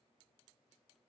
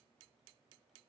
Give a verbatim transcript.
(no speech)